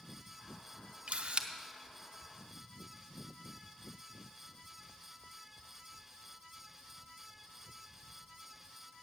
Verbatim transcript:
(no speech)